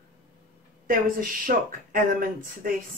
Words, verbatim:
there was a shock element to this.